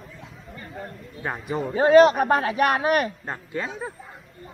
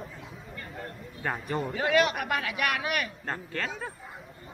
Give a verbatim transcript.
Dah jauh. Yo yo kabar aja nih. Dah kian tu.